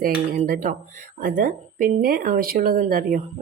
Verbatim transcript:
തേങ്ങയുണ്ട് കേട്ടോ. അത് പിന്നെ ആവശ്യമുള്ളത് എന്താ അറിയോ,